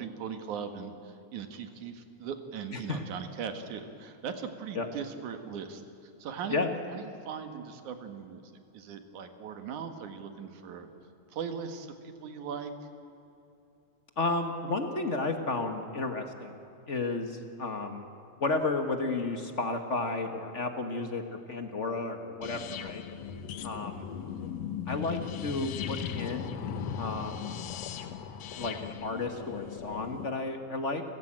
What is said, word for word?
Big Pony Club and, you know, Chief Keef, the and, you know, Johnny Cash too. That's a pretty Yep. disparate list. So how do Yeah. you how do you find and discover new music? Is it like word of mouth? Are you looking for playlists of people you like? Um, one thing that I've found interesting is, um, whatever whether you use Spotify or Apple Music or Pandora or whatever, right? Um, I like to put in, um, like an artist or a song that I, I like,